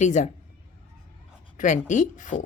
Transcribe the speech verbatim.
Result twenty-four.